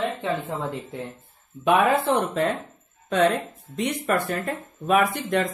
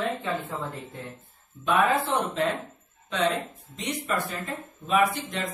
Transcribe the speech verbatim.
क्या लिखा हुआ देखते हैं। बारह सौ रुपए पर बीस परसेंट वार्षिक दर